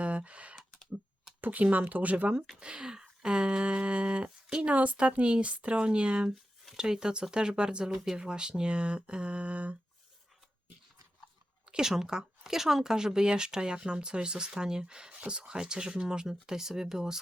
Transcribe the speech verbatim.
póki mam, to używam. I na ostatniej stronie, czyli to, co też bardzo lubię, właśnie kieszonka. Kieszonka, żeby jeszcze jak nam coś zostanie, to słuchajcie, żeby można tutaj sobie było